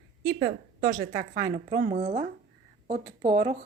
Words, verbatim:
І теж так файно промила от порох